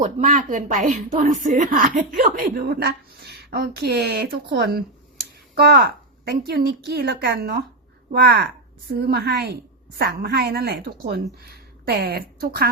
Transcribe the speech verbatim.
กดมากเกินไปตัวหนังสือหายก็ไม่รู้นะโอเคทุกคนก็ thank you นิกกี้แล้วกันเนาะว่าซื้อมาให้สั่งมาให้นั่นแหละทุกคนแต่ทุกครั้ง